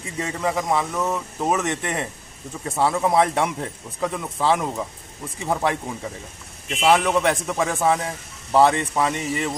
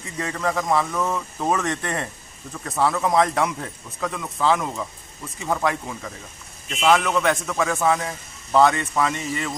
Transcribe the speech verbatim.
की गेट में अगर मान लो तोड़ देते हैं तो जो किसानों का माल डंप है उसका जो नुकसान होगा उसकी भरपाई कौन करेगा? किसान लोग अब ऐसे तो परेशान हैं, बारिश पानी ये वो